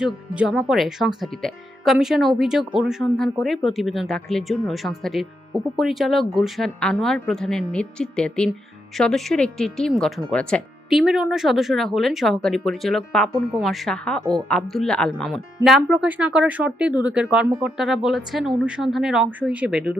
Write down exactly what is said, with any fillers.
অভিযোগ জমা পড়ে সংস্থাটিতে। কমিশন অভিযোগ অনুসন্ধান করে প্রতিবেদন দাখিলের জন্য সংস্থাটির উপপরিচালক গুলশান আনোয়ার প্রধানের নেতৃত্বে তিন সদস্যের একটি টিম গঠন করেছে। টিমের অন্য সদস্যরা হলেন সহকারী পরিচালক পাপন কুমার সাহা ও আব্দুল্লাহ আল মামুন। নাম প্রকাশ না করার শর্তে দুদকের কর্মকর্তারা বলেছেন, অনুসন্ধানের অংশ হিসেবে দুদক